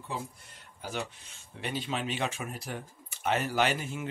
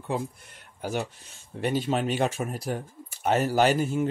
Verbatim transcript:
kommt. Also, wenn ich meinen Megatron hätte alleine hingestellt,